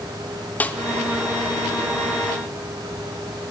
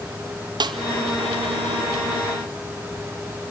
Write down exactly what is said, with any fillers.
(no speech)